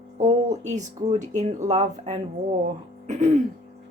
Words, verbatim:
All is good in love and war.